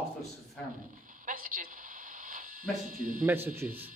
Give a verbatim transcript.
Office of family. Messages. Messages. Messages.